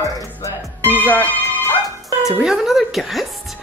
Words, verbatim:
But these are, do we have another guest?